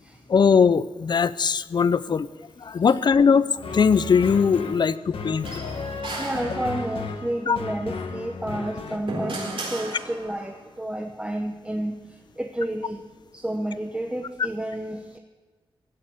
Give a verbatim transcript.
Oh, that's wonderful. What kind of things do you like to paint? I also know creating landscape are somewhat so still life, so I find in it really so meditative even